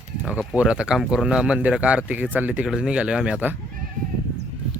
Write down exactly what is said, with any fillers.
का पोर आता काम करून मंदिरात आरती चालली तिकडे निघालो आम्ही आता.